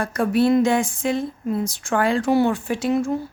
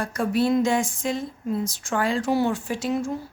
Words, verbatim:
A cabine d'essai means trial room or fitting room.